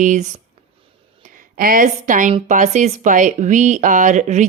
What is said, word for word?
As time passes by, we are